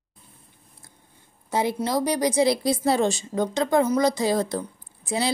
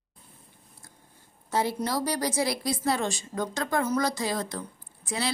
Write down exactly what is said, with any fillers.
તારીખ નવ બે બે હજાર એકવીસના રોજ ડૉક્ટર પર હુમલો થયો હતો, જેને